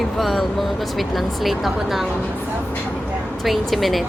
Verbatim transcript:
Well, mga ka-sweet lang, late ako ng twenty minutes.